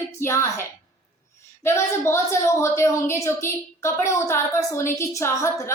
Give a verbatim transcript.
क्या है। देखो ऐसे बहुत से लोग होते होंगे जो कि कपड़े उतार कर सोने की चाहत